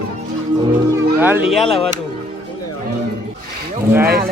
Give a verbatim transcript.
હાલ યાર હવે તું ગાઈસ